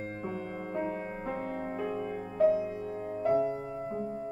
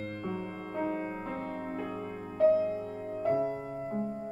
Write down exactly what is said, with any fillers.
(no speech)